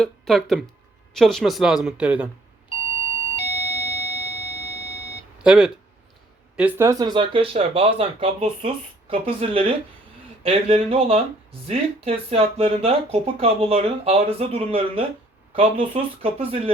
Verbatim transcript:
taktım. Çalışması lazım muhtemelen. Evet. İsterseniz arkadaşlar bazen kablosuz kapı zilleri evlerinde olan zil tesisatlarında kopuk kablolarının arıza durumlarını kablosuz kapı zilleri